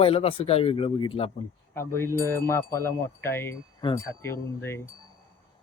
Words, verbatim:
पहिल्यात असं काय वेगळं बघितलं आपण? हा बैल मापाला मोठा आहे, छाती रुंद आहे,